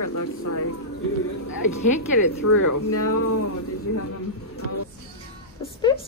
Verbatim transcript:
It looks like. I can't get it through. No, did you have them? The space